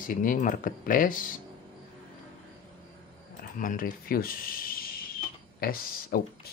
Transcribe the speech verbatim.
Sini marketplace, Rahman Reviews, S, oops,